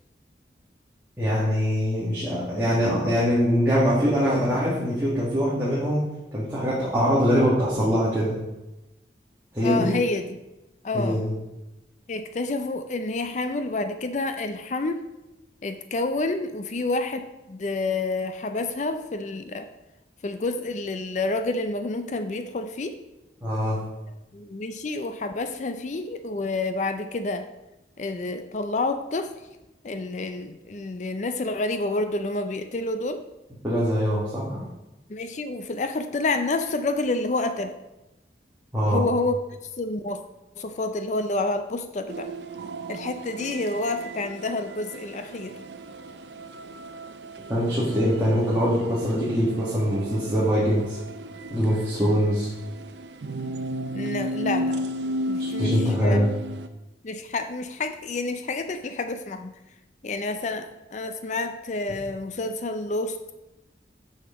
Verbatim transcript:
يعني مش يعني يعني نجمع في، انا انا عارف ان في كان في واحده منهم كان في حاجات اعراض غريبه بتحصل لها كده. هي اه، دي. هي دي. هي اه، دي. اكتشفوا ان هي حامل، وبعد كده الحمل اتكون، وفي واحد آه، حبسها في ال... في الجزء اللي الراجل المجنون كان بيدخل فيه. اه. مشي وحبسها فيه، وبعد كده آه، طلعوا الطفل. ال... ال... الناس الغريبة برضو اللي هما بيقتلوا دول. بلا زيهم صح. ماشي، وفي الآخر طلع نفس الراجل اللي هو قتله. هو اه. هو بنفس المواصفات، اللي هو اللي على البوستر ده. الحتة دي وقفت عندها الجزء الأخير. انا شفت ايه تاني؟ ممكن اقول لك مثلا تكييف، مثلا مسلسل زي فايكنجز، جيم اوف ثرونز. لا لا لا، مش مش انت مش حاجه؟ مش ح... مش حاجة، يعني مش حاجات اللي حابة اسمعها. يعني مثلا أنا سمعت آه، مسلسل لوست.